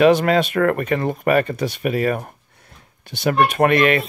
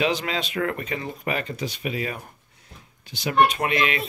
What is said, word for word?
does master it, we can look back at this video. December twenty-eighth.